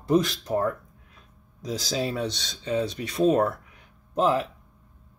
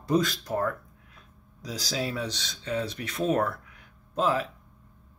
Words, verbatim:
boost part the same as, as before, but